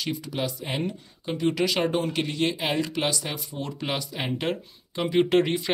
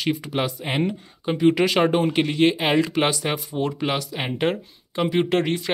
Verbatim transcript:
Shift plus N. Computer shut down के लिए Alt plus है four plus enter. Computer refresh